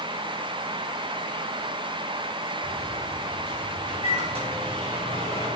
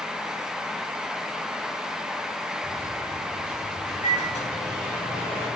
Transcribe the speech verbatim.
(no speech)